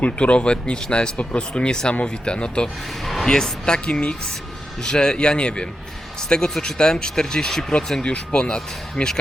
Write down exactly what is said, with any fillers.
kulturowo-etniczna jest po prostu niesamowita. No to jest taki miks, że ja nie wiem. Z tego co czytałem, czterdzieści procent już ponad mieszkańców